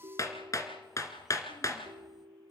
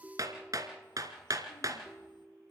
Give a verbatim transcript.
(no speech)